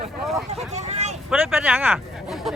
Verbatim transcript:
ไม่ได้เป็นยังอ่ะ